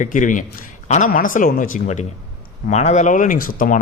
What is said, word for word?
வைக்கிறீங்க. ஆனால் மனசில் ஒன்றும் வச்சுக்க மாட்டீங்க. மனதளவில் நீங்கள் சுத்தமான